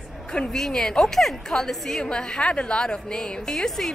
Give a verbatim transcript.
Convenient. Oakland Coliseum had a lot of names. It used to